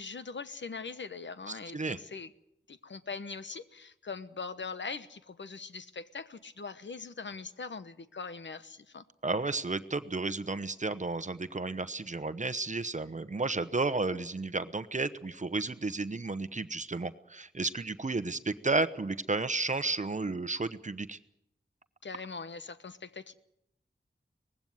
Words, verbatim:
jeux de rôle scénarisés d'ailleurs, hein, et donc Stylé. c'est des compagnies aussi, comme Border Live, qui proposent aussi des spectacles où tu dois résoudre un mystère dans des décors immersifs, hein. Ah ouais, ça doit être top de résoudre un mystère dans un décor immersif. J'aimerais bien essayer ça. Moi, moi, j'adore euh, les univers d'enquête où il faut résoudre des énigmes en équipe, justement. Est-ce que du coup, il y a des spectacles où l'expérience change selon le choix du public? Carrément, il y a certains spectacles